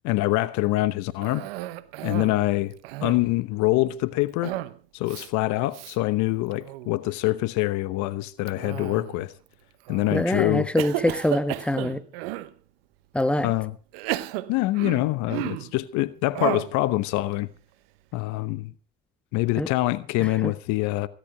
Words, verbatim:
and I wrapped it around his arm, and then I unrolled the paper so it was flat out, so I knew like what the surface area was that I had to work with, and then I That drew. actually takes a lot of talent. A lot. Um, no, you know, uh, it's just it, that part was problem solving. Um, maybe the And talent came in with the uh,